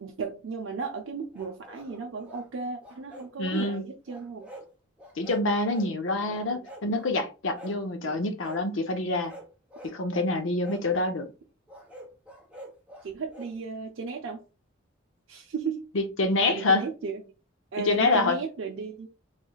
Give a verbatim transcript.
chực, nhưng mà nó ở cái mức vừa phải thì nó vẫn ok, nó không có vấn đề Ừ. gì hết trơn luôn. Chỉ trong ba nó nhiều loa đó, nên nó cứ dập dập vô người trời nhức đầu lắm, chị phải đi ra. Chị không thể nào đi vô mấy chỗ đó được. Chị thích đi ờ, chơi net không? Đi chơi net Đi chơi hả? net chưa? Đi À, chơi net là chơi hồi net rồi đi